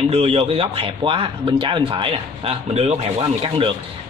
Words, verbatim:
Em đưa vô cái góc hẹp quá, bên trái bên phải nè, à, mình đưa góc hẹp quá mình cắt không được.